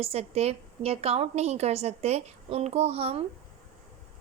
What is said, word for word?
सकते या काउंट नहीं कर सकते, उनको हम